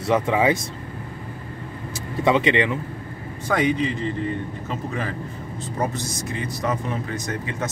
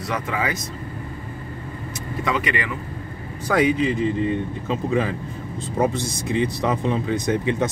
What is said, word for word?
atrás, que tava querendo sair de, de, de, de Campo Grande. Os próprios inscritos estavam falando para ele sair porque ele tá